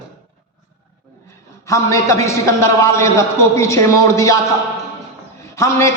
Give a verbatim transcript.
हमने कभी सिकंदर वाले रथ को पीछे मोड़ दिया था, हमने